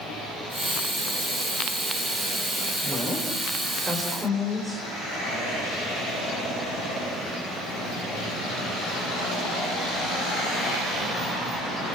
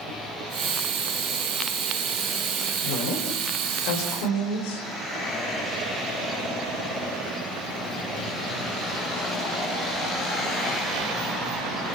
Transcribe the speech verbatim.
No, Councilor Cornelius?